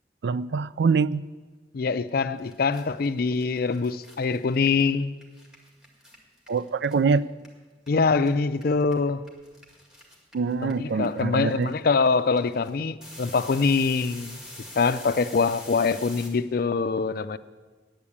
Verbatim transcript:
Lempah kuning? Iya, ikan ikan tapi direbus air kuning. Oh, pakai kunyit? Iya, gini gitu. Hmm, namanya kalau kalau di kami lempah kuning, ikan pakai kuah kuah air kuning gitu namanya.